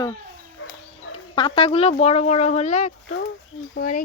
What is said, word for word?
পাতাগুলো বড় বড় হলে একটু পরে